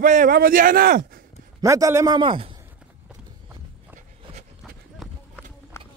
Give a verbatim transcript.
Pues vamos, Diana. Métale, mamá.